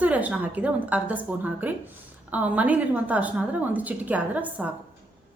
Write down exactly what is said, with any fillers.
ಕಸ್ತೂರಿ ಅರಿಶಿನ ಹಾಕಿದರೆ ಒಂದು ಅರ್ಧ ಸ್ಪೂನ್ ಹಾಕಿರಿ. ಮನೇಲಿರುವಂಥ ಅರಿಶಿನ ಆದರೆ ಒಂದು ಚಿಟಿಕೆ ಆದರೆ ಸಾಕು.